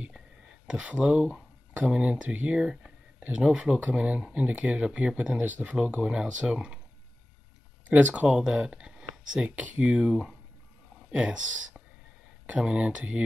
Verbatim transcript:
the flow coming in through here. There's no flow coming in indicated up here, but then there's the flow going out. So let's call that, say, Q S coming into here.